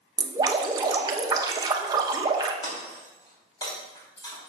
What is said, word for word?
(no speech)